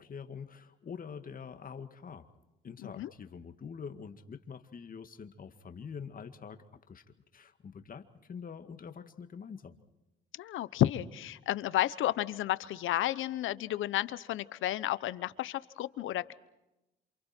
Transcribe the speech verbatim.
Klärung oder der A O K. Mhm. Interaktive Module und Mitmachvideos sind auf Familienalltag abgestimmt und begleiten Kinder und Erwachsene gemeinsam. Ah, okay. Ähm, weißt du, ob man diese Materialien, äh, die du genannt hast, von den Quellen auch in Nachbarschaftsgruppen oder